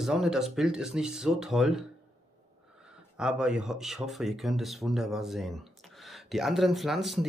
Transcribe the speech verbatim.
Sonne, das Bild ist nicht so toll, aber ich hoffe, ihr könnt es wunderbar sehen. Die anderen Pflanzen, die